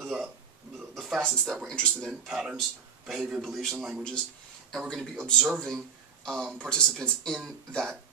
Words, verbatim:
the, the, the facets that we're interested in, patterns, behavior, beliefs, and languages, and we're going to be observing um, participants in that